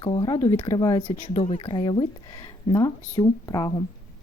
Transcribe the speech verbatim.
Граду відкривається чудовий краєвид на всю Прагу.